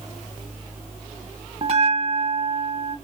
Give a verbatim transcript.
(no speech)